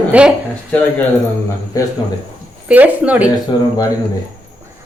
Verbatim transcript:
ಎಷ್ಟು ಚೆನ್ನಾಗಿ ಕೇಳಿದ್ರು ನಾನು ಫೇಸ್ ನೋಡಿ ಫೇಸ್ ನೋಡಿ ಬಾಡಿ ನೋಡಿ